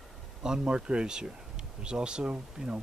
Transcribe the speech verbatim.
unmarked graves here. There's also, you know,